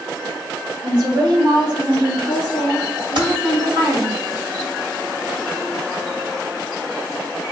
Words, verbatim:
And the really mouse can be also innocent mind.